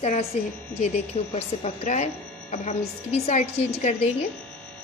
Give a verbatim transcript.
तरह से ये देखिए ऊपर से पक रहा है। अब हम इसकी भी साइड चेंज कर देंगे।